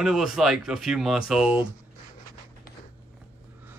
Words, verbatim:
When it was like a few months old.